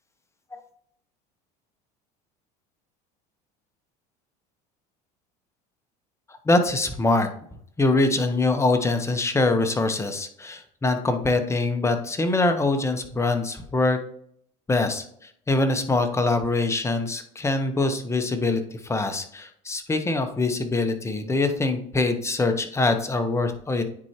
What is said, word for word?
That's smart. You reach a new audience and share resources. Not competing, but similar audience brands work best. Even small collaborations can boost visibility fast. Speaking of visibility, do you think paid search ads are worth it